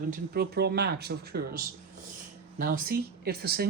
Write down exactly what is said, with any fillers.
seventeen Pro Pro Max, of course. Now see, it's the same